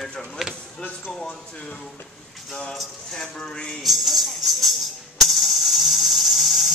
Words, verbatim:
Let's let's go on to the tambourine.